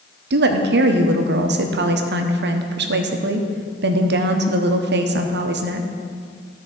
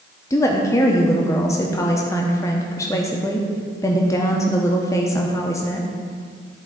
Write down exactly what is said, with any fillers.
"Do let me carry you, little girl," said Polly's kind friend, persuasively, bending down to the little face on Polly's neck.